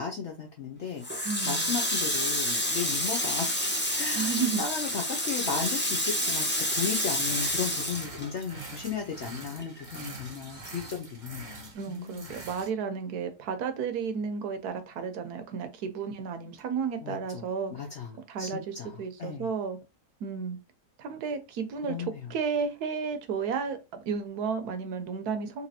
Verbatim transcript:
나으신다 생각했는데 말씀하신 대로 내 미모가 사람을 가깝게 만들 수 있겠지만 진짜 보이지 않는 그런 부분을 굉장히 조심해야 되지 않나 하는 부분이 정말 주의점도 있네요. 음, 그러게요. 말이라는 게 받아들이는 거에 따라 다르잖아요. 그냥 기분이나 아니면 상황에 맞죠. 따라서 맞아. 달라질 수도 진짜. 예. 있어서, 음, 상대 기분을 그렇네요. 좋게 해줘야 유머 아니면 농담이 성